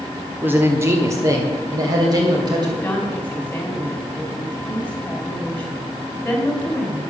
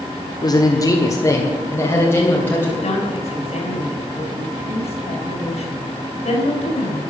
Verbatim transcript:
It was an ingenious thing, and it had a genuine touch to it. Done. Thank you. Please, uh, Then we'll do